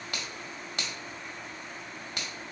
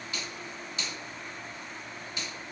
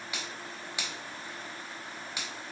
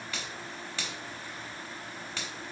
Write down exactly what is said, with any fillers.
(no speech)